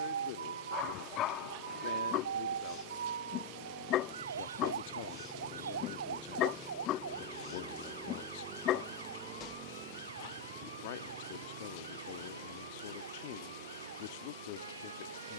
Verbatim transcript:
Brightness they discovered before and sort of changes, which looked as if it